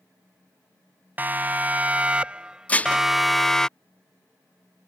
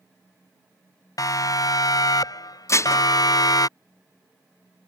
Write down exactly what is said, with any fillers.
(no speech)